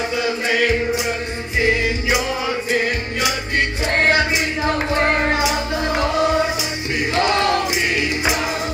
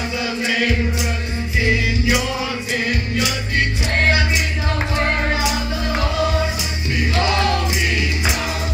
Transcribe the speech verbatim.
The laborers in your vineyard, declaring the word of the Lord. Behold,